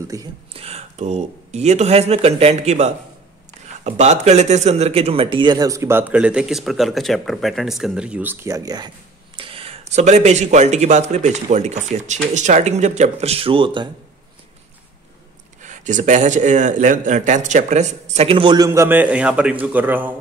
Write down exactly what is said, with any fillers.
है। तो ये तो है इसमें कंटेंट की बात। अब बात कर लेते हैं इसके अंदर के जो मटेरियल है उसकी बात कर लेते हैं, किस प्रकार का चैप्टर पैटर्न इसके अंदर यूज किया गया है। सब पहले पेज की क्वालिटी की बात करें, पेज की क्वालिटी काफी अच्छी है। स्टार्टिंग में जब चैप्टर शुरू होता है, जैसे पहला टेंथ चैप्टर है, सेकंड वॉल्यूम का मैं यहां पर रिव्यू कर रहा हूं।